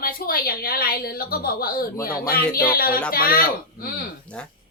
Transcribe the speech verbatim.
มาช่วยอย่างไรหรือเราก็บอกว่าเออเนี่ยงานเนี้ยเรารับจ้างอืมนะ